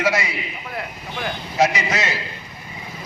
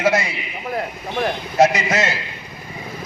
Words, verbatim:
இதனை கண்டித்து